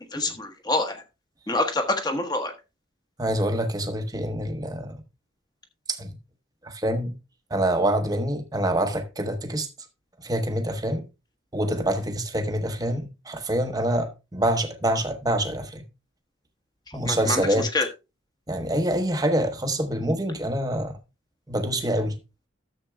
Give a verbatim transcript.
انفنسبل رائع، من اكتر اكتر من رائع. عايز اقول لك يا صديقي ان ال- الافلام، انا وعد مني انا هبعت لك كده تكست فيها كميه افلام، وانت تبعت لي تكست فيها كميه افلام. حرفيا انا بعشق بعشق بعشق الافلام، ما, ما عندكش مسلسلات، مشكله. يعني اي اي حاجه خاصه بالموفينج انا بدوس فيها قوي.